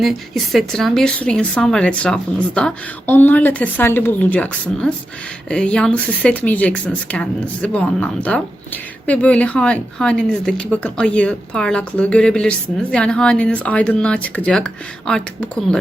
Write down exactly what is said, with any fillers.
hissettiren bir sürü insan var etrafınızda. Onlarla teselli bulacaksınız. E, yalnız hissetmeyeceksiniz kendinizi bu anlamda. Ve böyle ha, hanenizdeki bakın ayı, parlaklığı görebilirsiniz. Yani haneniz aydınlığa çıkacak. Artık bu konuları